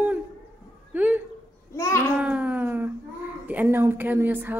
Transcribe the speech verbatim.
لأنهم كانوا يسهرون